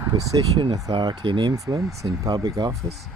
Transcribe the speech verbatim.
Position, authority and influence in public office.